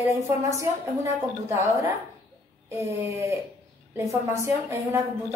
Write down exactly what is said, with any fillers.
La información es una computadora, eh, la información es una computadora